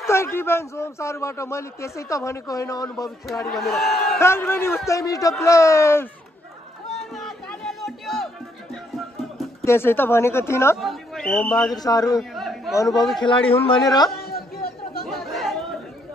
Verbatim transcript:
defence होम्सबाट मैले त्यसै त भनेको होइन अनुभवी खेलाडी भनेर फेरि उस्तै मिस द प्लेस त्यसै त भनेको थिइन ओम बहादुर सारू अनुभवी खेलाडी हुन् भनेर